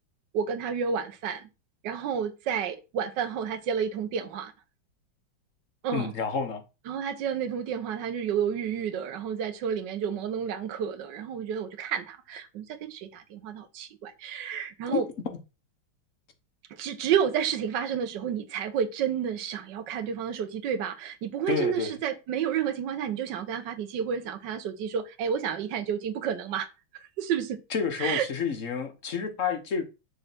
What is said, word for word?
我跟他约晚饭，然后在晚饭后他接了一通电话。嗯，嗯，然后呢？然后他接了那通电话，他就犹犹豫豫的，然后在车里面就模棱两可的，然后我觉得我就看他，我就在跟谁打电话，他好奇怪。然后只只有在事情发生的时候，你才会真的想要看对方的手机，对吧？你不会真的是对对。在没有任何情况下，你就想要跟他发脾气，或者想要看他手机说，哎，我想要一探究竟，不可能嘛，是不是？这个时候其实已经其实他这